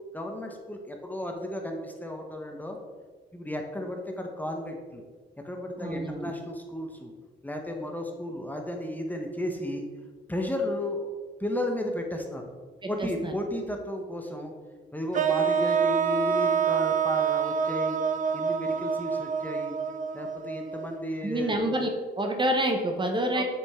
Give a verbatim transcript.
Government school ఎక్కడో అరుదుగా కనిపిస్తే ఒకటో రెండో, ఇప్పుడు ఎక్కడ పడితే ఇక్కడ కాన్వెంట్లు, ఎక్కడ పడితే ఇంటర్నేషనల్ స్కూల్స్, లేకపోతే మరో స్కూలు అదని ఇదని చేసి ప్రెషర్ పిల్లల మీద పెట్టేస్తున్నారు. పోటీ పోటీతత్వం కోసం ఇదిగో మా దగ్గర ఇంజనీరింగ్ వచ్చాయి, ఇన్ని మెడికల్ సీట్స్ వచ్చాయి, లేకపోతే ఇంతమంది ఒకటో ర్యాంక్ పదో ర్యాంక్